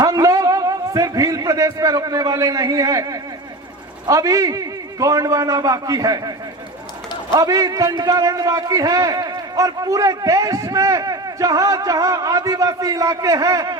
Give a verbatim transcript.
हम लोग सिर्फ भील प्रदेश पे रुकने वाले नहीं है, अभी गोंडवाना बाकी है, अभी दंडकारण्य बाकी है, और पूरे देश में जहां जहां आदिवासी इलाके हैं